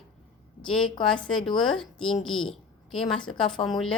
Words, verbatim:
J kuasa dua tinggi. Okey, masukkan formula.